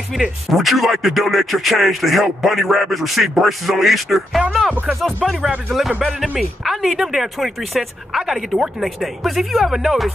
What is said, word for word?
Ask me this. Would you like to donate your change to help bunny rabbits receive braces on Easter? Hell no, because those bunny rabbits are living better than me. I need them damn twenty-three cents. I gotta get to work the next day. Because if you ever notice,